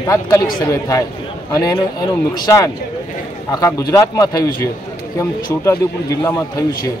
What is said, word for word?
તાત્કાલિક સર્વે થાય અને એનું એનું નુકસાન આખા ગુજરાતમાં થયું છે કેમ છોટાઉદેપુર જિલ્લામાં થયું છે